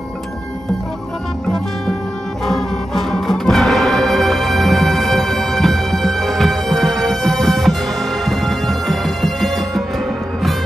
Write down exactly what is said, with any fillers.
(no speech)